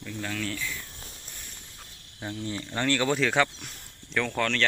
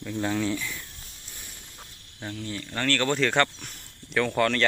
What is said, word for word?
เป็นรังนี้รังนี้รังนี้ก็บ่ถือครับเดี๋ยวขออนุญาต